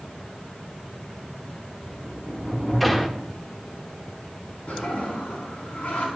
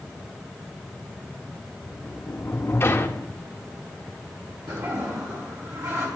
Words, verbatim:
(no speech)